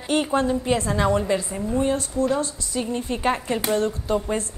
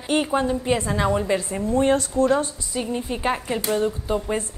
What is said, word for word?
y cuando empiezan a volverse muy oscuros significa que el producto pues